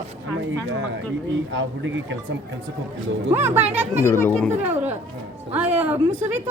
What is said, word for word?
ಆ ಹುಡುಗಿ ಕೆಲಸ ಕೆಲಸಕ್ಕೆ ಹೋಗ್ತಿದ್ರು ಮುಸುರಿ